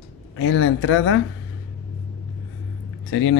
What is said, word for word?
En la entrada serían